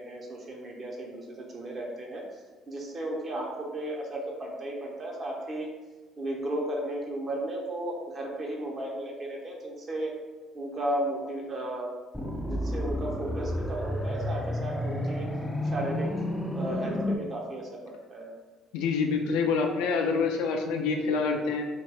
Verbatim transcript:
हैं, social media से एक-दूसरे से जुड़े रहते हैं, जिससे उनकी आँखों पे असर तो पड़ता ही पड़ता है, साथ ही वे ग्रो करने की उम्र में वो घर पे ही मोबाइल में लगे रहते हैं, जिनसे उनका मोटिव अ, जिनसे उनका फ़ोकस भी कम होता है, साथ ही साथ उनकी शारीरिक अ, हेल्थ पे भी काफ़ी असर पड़ता है। जी, जी, बिल्कुल सही बोला आपने। अगर वैसे वर्ष में गेम खेला करते हैं